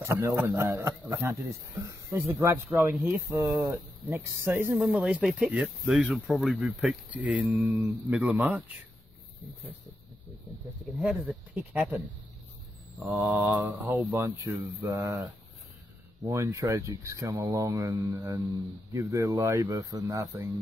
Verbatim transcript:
to Melbourne. Uh, we can't do this. These are the grapes growing here for next season. When will these be picked? Yep, these will probably be picked in middle of March. Fantastic, absolutely fantastic. And how does the pick happen? Uh, a whole bunch of uh, wine tragics come along and, and give their labour for nothing.